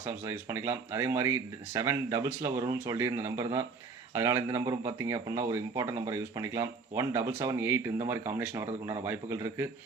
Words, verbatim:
Use பண்ணிக்கலாம். அதே மாதிரி செவன் டபுள்ஸில் வரும்னு சொல்லியிருந்த நம்பர் தான், அதனால் இந்த நம்பரும் பார்த்தீங்க அப்படின்னா ஒரு இம்பார்ட்டன்ட் நம்பரை யூஸ் பண்ணிக்கலாம். ஒன் டபுள் செவன் எயிட் இந்த மாதிரி காம்பினேஷன் வரதுக்கு உண்டான வாய்ப்புகள் இருக்குது.